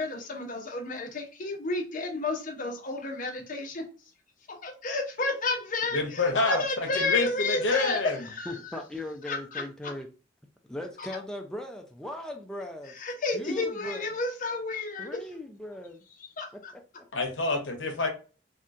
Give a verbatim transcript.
of some of those old meditations. He redid most of those older meditations for, for that very. Then perhaps I can raise them again. You're going to say to it, let's count our breath. One breath. He did. It was so weird. Three breaths. I thought that if I